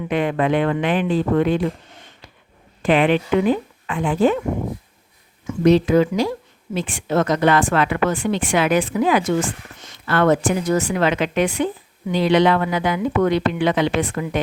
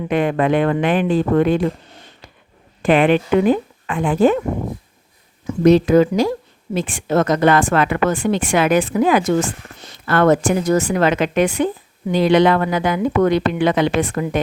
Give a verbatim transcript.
అంటే భలే ఉన్నాయండి ఈ పూరీలు. క్యారెట్ని అలాగే బీట్రూట్ని మిక్స్ ఒక గ్లాస్ వాటర్ పోసి మిక్స్ ఆడేసుకుని ఆ జ్యూస్ ఆ వచ్చిన జ్యూస్ని వడకట్టేసి నీళ్ళలా ఉన్నదాన్ని పూరీ పిండిలో కలిపేసుకుంటే